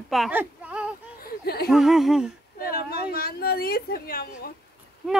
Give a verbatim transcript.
Pa. Pero mamá no dice, mi amor. No.